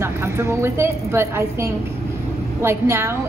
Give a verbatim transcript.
not comfortable with it, but I think like now